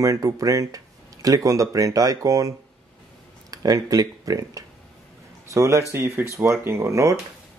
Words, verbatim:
to print, click on the print icon and click print. So let's see if it's working or not.